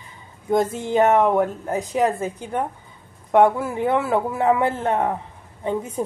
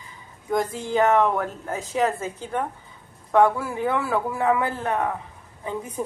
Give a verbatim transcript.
جوزية والأشياء زي كده. فأقول اليوم نقوم نعمل عندي